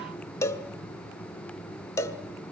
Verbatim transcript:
(no speech)